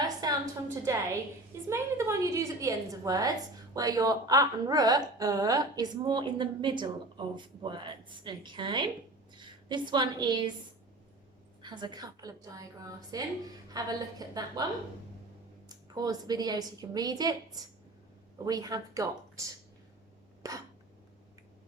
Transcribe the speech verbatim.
First sound from today is mainly the one you'd use at the ends of words, where your uh and r, uh, is more in the middle of words, okay? This one is, has a couple of digraphs in. Have a look at that one. Pause the video so you can read it. We have got p,